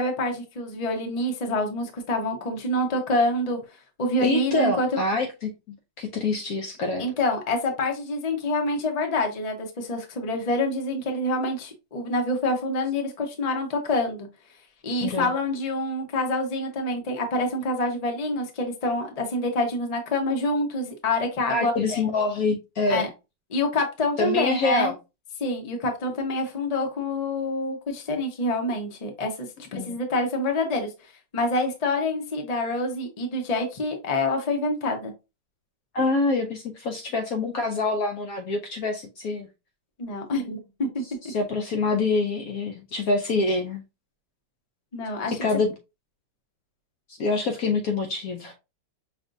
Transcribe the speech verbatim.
a parte que os violinistas lá, os músicos estavam, continuam tocando o violino Então, enquanto... ai, que que triste isso, credo. Então, essa parte dizem que realmente é verdade, né? Das pessoas que sobreviveram dizem que eles realmente, o navio foi afundando e eles continuaram tocando. E Já. falam de um casalzinho também, tem, aparece um casal de velhinhos que eles estão assim deitadinhos na cama juntos, a hora que a Ai, água... que eles morrem. É, É. E o capitão também é também, né? real. Sim, e o capitão também afundou com o, com o Titanic, realmente. Essas, tipo, esses detalhes são verdadeiros. Mas a história em si da Rose e do Jack, ela foi inventada. Ah, eu pensei que fosse tivesse algum casal lá no navio que tivesse se, Não, se aproximado e, e tivesse não, acho que você... ficado. Eu acho que eu fiquei muito emotiva.